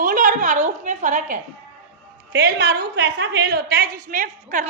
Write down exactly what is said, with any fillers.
मफूल और मारूफ में फ़र्क है। फेल मारूफ ऐसा फेल होता है जिसमें